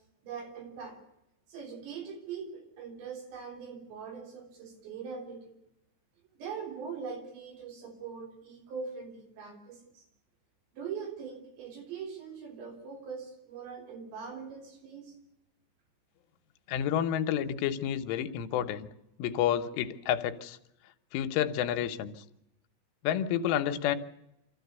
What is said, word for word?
their impact. So educated people understand the importance of sustainability. They are more likely to support eco-friendly practices. Do you think education should uh, focus more on environmental studies? Environmental education is very important because it affects future generations. When people understand